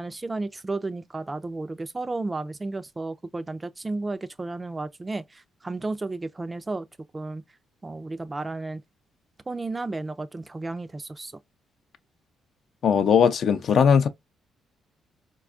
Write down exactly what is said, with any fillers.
시간이 줄어드니까 나도 모르게 서러운 마음이 생겨서 그걸 남자친구에게 전하는 와중에 감정적이게 변해서 조금 어, 우리가 말하는 톤이나 매너가 좀 격양이 됐었어. 어, 너가 지금 불안한 사-